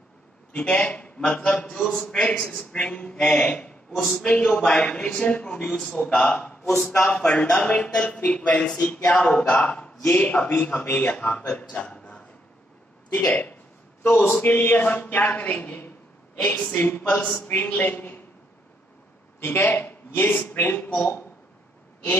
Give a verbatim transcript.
ठीक है, मतलब जो स्ट्रेच स्प्रिंग है उसमें जो वाइब्रेशन प्रोड्यूस होगा उसका फंडामेंटल फ्रीक्वेंसी क्या होगा, ये अभी हमें यहाँ पर जानना है। ठीक है, तो उसके लिए हम क्या करेंगे, एक सिंपल स्प्रिंग लेंगे। ठीक है, ये स्प्रिंग को